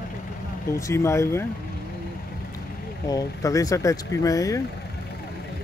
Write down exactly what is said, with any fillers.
तो उसी में आए हुए हैं और तेरसठ एच पी में है ये।